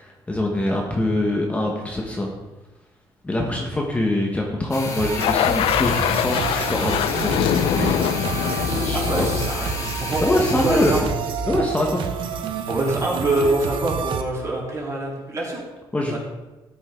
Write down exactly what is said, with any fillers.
Vas-y, on est un peu, un peu tout ça. Mais la prochaine fois que- qu'il y a un contrat, moi, je négocie une clause de licence sur un pour, euh, je sais pas. Ah ouais, ça va, là. Ah ouais, ça raconte. On va être humble pour faire quoi? Pour euh, plaire à la population? Moi, je, Ouais.